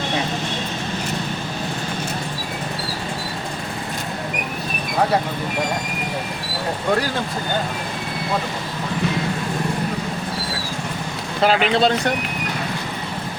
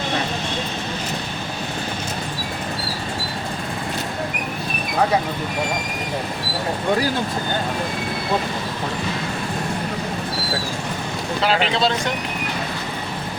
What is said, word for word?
ராஜாங்க ஒரே நிமிஷம் போதும் சார். அப்படிங்க பாருங்க சார்.